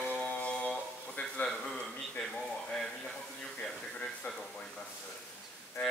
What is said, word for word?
お手伝いの部分見ても、えー、みんな本当によくやってくれてたと思います。